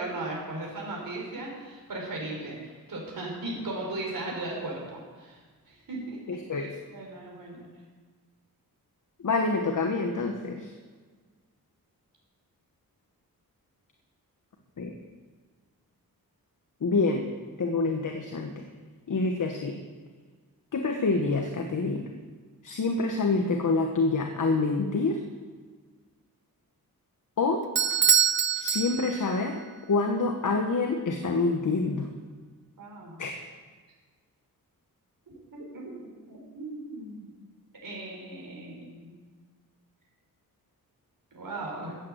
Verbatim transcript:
hablar con esa noticia, preferible, total, y como tú dices, algo del cuerpo. Eso es. Bueno, bueno. Vale, me toca a mí entonces. Bien, tengo una interesante. Y dice así: ¿qué preferirías, Catherine? ¿Siempre salirte con la tuya al mentir? ¿O siempre saber cuándo alguien está mintiendo? Ah. eh... Wow.